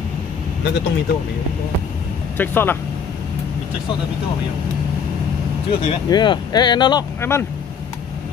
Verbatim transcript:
那个动力都没有。check shot à? 你 check shot 的没动没有？这个可以吗？有啊，哎，analog， 哎慢。